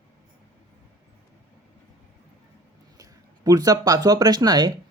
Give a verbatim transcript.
पुढचा पाचवा प्रश्न आहे,